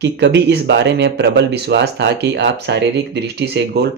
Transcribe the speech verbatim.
कि कभी इस बारे में प्रबल विश्वास था कि आप शारीरिक दृष्टि से गोल्फ